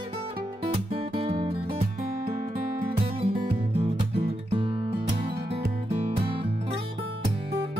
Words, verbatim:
(no speech)